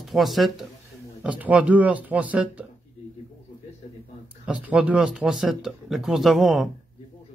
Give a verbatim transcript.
trois sept, As trois deux, As trois sept, As trois deux, As trois sept, la course d'avant. Hein.